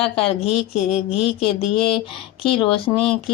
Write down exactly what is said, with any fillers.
कर घी के घी के दिए की रोशनी की